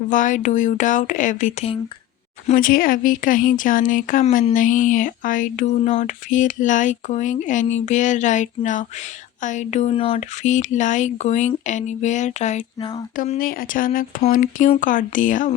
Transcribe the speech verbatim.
Why do you doubt everything? मुझे अभी कहीं जाने का मन नहीं है. I do not feel like going anywhere right now. I do not feel like going anywhere right now. तुमने अचानक फ़ोन क्यों काट दिया?